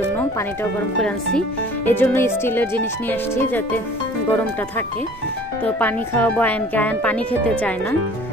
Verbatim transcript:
জন্য পানিটাও গরম করে আনছি। এর জন্য স্টিলের জিনিস নিয়ে আসছি যাতে গরমটা থাকে। তো পানি খাওয়াবো আয়ানকে, আয়ান পানি খেতে চায় না।